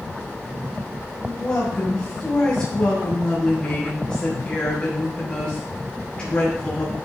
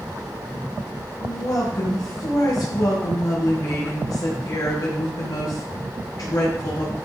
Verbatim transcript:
Welcome, thrice welcome, lovely maiden, said Garabin with the most dreadful of